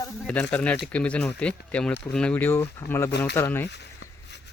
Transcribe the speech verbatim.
मैदान करण्यासाठी कमी जण होते, त्यामुळे पूर्ण व्हिडिओ आम्हाला बनवता आला नाही.